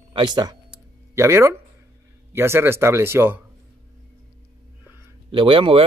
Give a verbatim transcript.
Ahí está. ¿Ya vieron? Ya se restableció. Le voy a mover